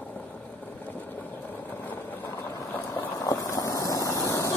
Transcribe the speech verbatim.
(no speech)